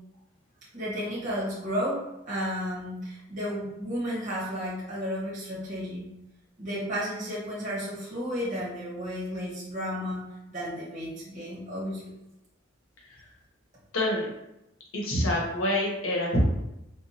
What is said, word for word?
the technicals grow, um, the women have like a lot of strategy. The passing sequences are so fluid and the weight less drama than the maid's game, obviously. Totally. It's a great era.